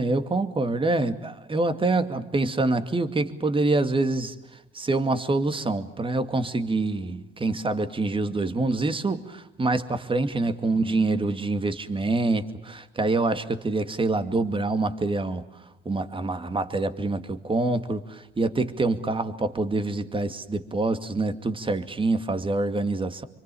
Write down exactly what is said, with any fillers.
Eu concordo. É, eu até pensando aqui, o que que poderia às vezes ser uma solução para eu conseguir, quem sabe, atingir os dois mundos. Isso mais para frente, né, com um dinheiro de investimento, que aí eu acho que eu teria que, sei lá, dobrar o material, uma, a, ma- a matéria-prima que eu compro, ia ter que ter um carro para poder visitar esses depósitos, né, tudo certinho, fazer a organização.